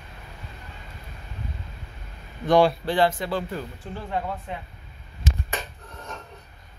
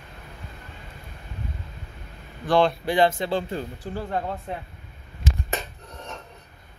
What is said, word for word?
Rồi, bây giờ em sẽ bơm thử một chút nước ra các bác xem.